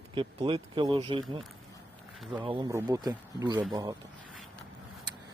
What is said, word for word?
плитки ложить. Ну, загалом роботи дуже багато.